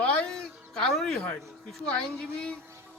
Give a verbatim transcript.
ভয় কারোরই হয়নি। কিছু আইনজীবী